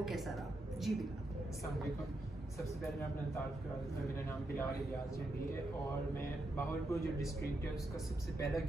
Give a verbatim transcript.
कैसा रहा? जी बिलाल। अस्सलाम वालेकुम। सबसे पहले मैं अपना तारुफ करा देता हूँ। मेरा नाम बिलाल इलियास जंगी है और मैं बहावलपुर जो डिस्ट्रिक्ट है उसका सबसे पहला